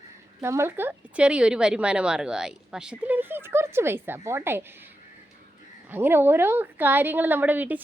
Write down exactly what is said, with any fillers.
നമ്മൾക്ക് ചെറിയൊരു വരുമാന മാർഗമായി. വർഷത്തിൽ എനിക്ക് കുറച്ച് പൈസ പോട്ടെ. അങ്ങനെ ഓരോ കാര്യങ്ങൾ നമ്മുടെ വീട്ടിൽ